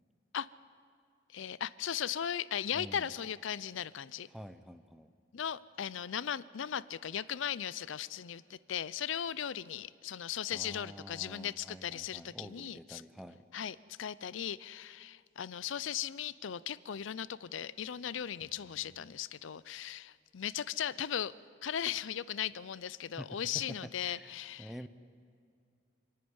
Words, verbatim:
あ、えー、あ、そうそう、そういう、あ、焼いたらうん。そういう感じになる感じはいはいはい。の、あの、生、生っていうか焼く前のやつが普通に売ってて、それを料理に、そのソーセージロールとか自分でああ、作ったりするはいはいはい。ときオーブンに入れたり、はい。はい、使えたり、あの、ソーセージミートは結構いろんなとこでいろんな料理に重宝してたんですけど、めちゃくちゃ多分体には良くないと思うんですけど、美味しいので、ね